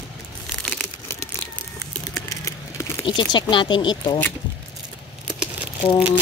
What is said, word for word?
i-check natin ito kung